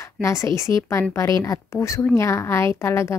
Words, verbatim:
nasa isipan pa rin at puso niya ay talagang